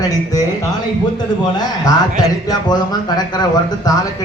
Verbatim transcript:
அடித்து தாளை பூத்தது போல காத்து அடிச்சா போதுமா கடற்கரை உரத்து தாளை